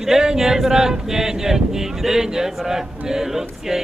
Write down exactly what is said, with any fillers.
Gdy nie braknie, niech nigdy nie braknie ludzkiej